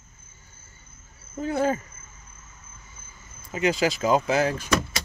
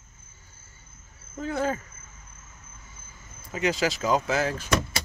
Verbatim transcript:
Look at there. I guess that's golf bags.